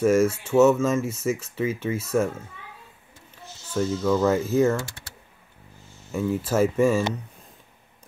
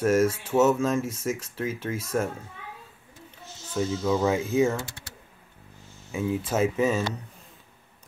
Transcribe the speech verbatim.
says twelve ninety-six three thirty-seven. So you go right here and you type in